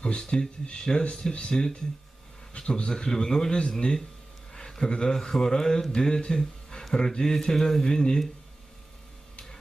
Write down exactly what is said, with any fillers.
Пустите счастье в сети, чтоб захлебнулись дни, когда хворают дети, родителя вини.